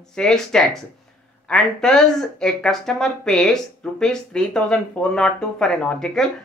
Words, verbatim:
sales tax, and thus a customer pays rupees three thousand four hundred two for an article